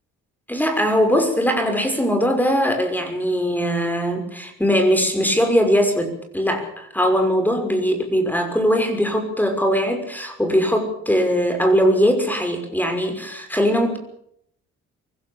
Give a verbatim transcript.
لأ، هو بُص لأ، أنا باحس الموضوع ده يعني م مش مش يا أبيض يا أسود، لأ، هو الموضوع بي بيبقى كل واحد بيحط قواعد وبيحط أولويات في حياته، يعني خلّينا مت